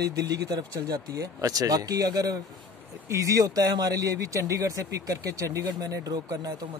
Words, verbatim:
दिल्ली की तरफ चल जाती है। अच्छा, बाकी अगर इजी होता है हमारे लिए भी चंडीगढ़ से पिक करके चंडीगढ़ मैंने ड्रॉप करना है तो